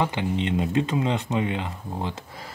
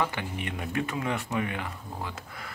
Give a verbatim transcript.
они на битумной основе. Вот.